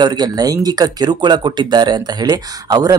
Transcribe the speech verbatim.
ಅವರಿಗೆ ಲೈಂಗಿಕ ಕಿರುಕುಳ ಕೊಟ್ಟಿದ್ದಾರೆ ಅಂತ ಹೇಳಿ ಅವರ